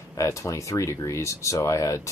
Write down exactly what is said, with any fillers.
at twenty-three degrees, so I had